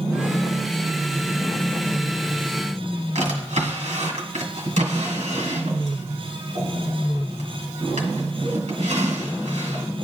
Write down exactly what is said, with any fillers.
(no speech)